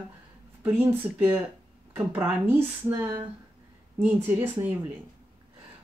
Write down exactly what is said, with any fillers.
в принципе, компромиссное, неинтересное явление.